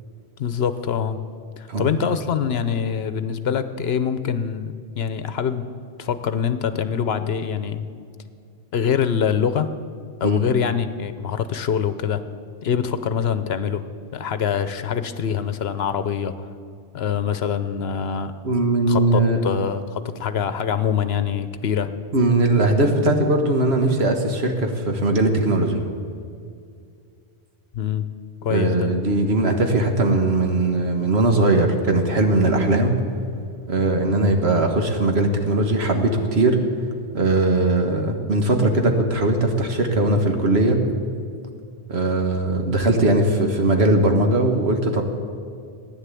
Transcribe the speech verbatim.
بالظبط اه. طب اه. انت اصلا يعني بالنسبة لك ايه ممكن يعني حابب تفكر ان انت تعمله بعد ايه يعني، غير اللغة او غير امم يعني مهارات الشغل وكده؟ ايه بتفكر مثلا تعمله؟ حاجة حاجة تشتريها مثلا، عربية آه مثلا، آه من تخطط آه تخطط لحاجة حاجة عموما يعني كبيرة؟ من الاهداف بتاعتي برضو ان انا نفسي اسس شركه في في مجال التكنولوجيا. مم. كويس ده. آه، دي دي من اهدافي، حتى من من من وانا صغير كانت حلم من الاحلام. آه، ان انا يبقى اخش في مجال التكنولوجيا، حبيته كتير. آه، من فتره كده كنت حاولت افتح شركه وانا في الكليه. آه، دخلت يعني في في مجال البرمجه، وقلت طب